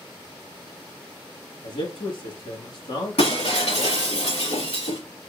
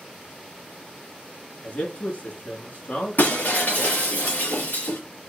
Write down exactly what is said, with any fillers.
as if to assist them, a strong